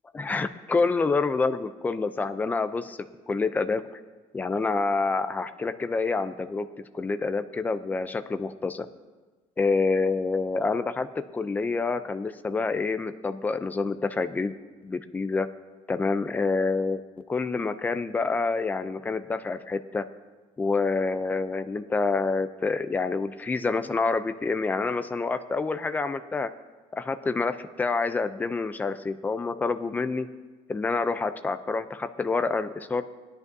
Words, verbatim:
كله ضرب ضرب بكله يا صاحبي. انا بص في كليه اداب، يعني انا هحكي لك كده ايه عن تجربتي في كليه اداب كده بشكل مختصر. إيه، انا دخلت الكليه كان لسه بقى ايه متطبق نظام الدفع الجديد بالفيزا. تمام. إيه، وكل مكان بقى يعني مكان الدفع في حته، وان انت ت- يعني والفيزا مثلا اقرب اي تي ام. يعني انا مثلا وقفت اول حاجه عملتها اخدت الملف بتاعه عايز اقدمه ومش عارف ايه، فهم طلبوا مني ان انا اروح ادفع، فرحت اخدت الورقه الايصال